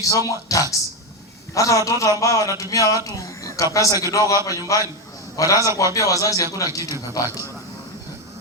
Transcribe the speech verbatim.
Kisomo tax. Hata watoto ambao wanatumia watu kapesa kidogo hapa nyumbani wataanza kuambia wazazi hakuna kitu imebaki.